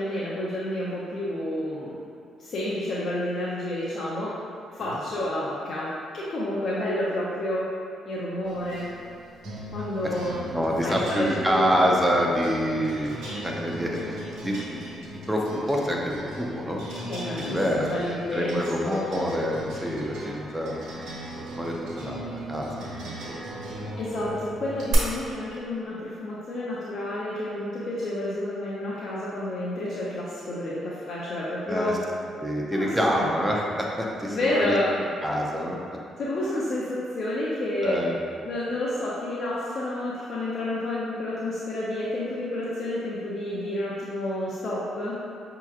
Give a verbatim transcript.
Bene, col giardino un po' più semplice a livello di energie, diciamo, faccio la vacca, che comunque è bello proprio il rumore quando No, disastro di casa, di eh, di di profu forse anche profumo, no, come sta beh, c'è quel limpidezza. rumore, sì, perché inizia a profumare tutta la la casa. Esatto, poi praticamente anche con una profumazione naturale che è molto piacevole secondo me in una casa quando entri c'è il classico odore del caffè, cioè Eh proprio sì, ti sì, richiama, eh, ti sincronizza con vero? casa, no? Cioè proprio son sensazioni Eh. che non non lo so, ti rilassano, ti fanno entrare un po' in quell'atmosfera di è tempo di colazione, è tempo di dire un attimo stop.